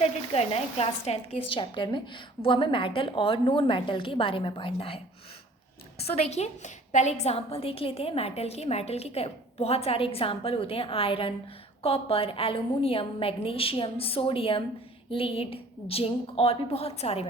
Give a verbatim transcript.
Edit करना है class tenth के इस चैप्टर में, वो हमें मेटल और नॉन मेटल के बारे में पढ़ना है। सो so, देखिए पहले एग्जांपल देख लेते हैं मेटल के। मेटल के बहुत सारे एग्जांपल होते हैं, iron, copper, aluminium, magnesium, sodium, lead, zinc और भी बहुत सारे